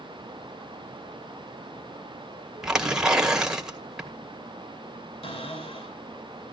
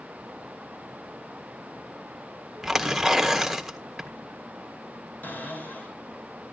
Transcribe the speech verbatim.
(no speech)